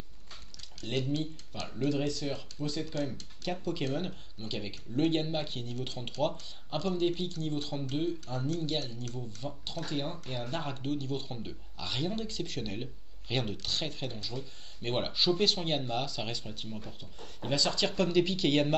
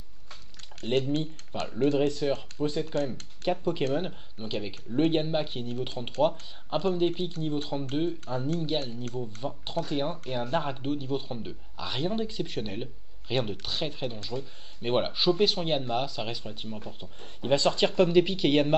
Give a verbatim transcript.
l'ennemi, enfin le dresseur possède quand même quatre Pokémon, donc avec le Yanma qui est niveau trente-trois, un Pomme d'Épique niveau trente-deux, un Ningal niveau vingt, trente et un et un Arachdo niveau trente-deux. Rien d'exceptionnel, rien de très très dangereux, mais voilà, choper son Yanma, ça reste relativement important. Il va sortir Pomme d'Épique et Yanma